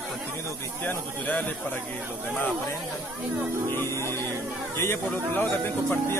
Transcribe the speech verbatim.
contenidos cristianos, tutoriales para que los demás aprendan. Y, y ella por otro lado también compartía